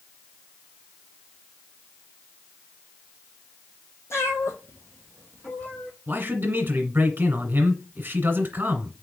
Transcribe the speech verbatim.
Why should Dimitri break in on him if she doesn't come?